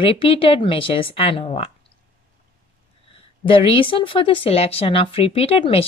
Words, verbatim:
repeated measures ANOVA. The reason for the selection of repeated measures